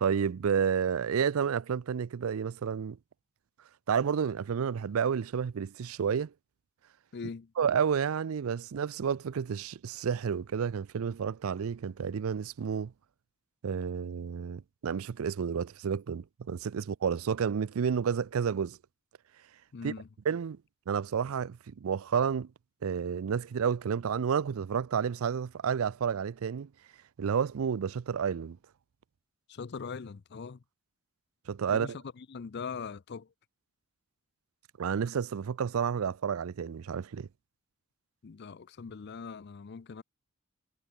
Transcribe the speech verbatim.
طيب آه، ايه طبعا افلام تانية كده ايه مثلا؟ تعالى برضو من الافلام اللي انا بحبها قوي اللي شبه برستيج شويه. ايه. قوي يعني، بس نفس برضه فكره الش- السحر وكده. كان فيلم اتفرجت عليه كان تقريبا اسمه آه... لا مش فاكر اسمه دلوقتي، في سيبك منه، انا نسيت اسمه خالص. بس هو كان في منه كذا كذا جزء. في امم. فيلم انا بصراحه في مؤخرا آه... ناس كتير قوي اتكلمت عنه، وانا كنت اتفرجت عليه بس عايز أتف- ارجع اتفرج عليه تاني. اللي هو اسمه ذا شاتر ايلاند. شاتر ايلاند، اه. شاتر فيلم ايلاند. شاتر ايلاند ده توب. انا نفسي لسه بفكر صراحه ارجع اتفرج عليه تاني، مش عارف ليه. ده اقسم بالله انا ممكن